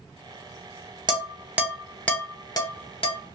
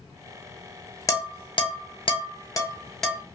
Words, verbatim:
(no speech)